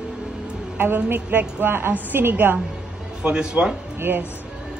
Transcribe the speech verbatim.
I will make like uh, a sinigang. For this one? Yes.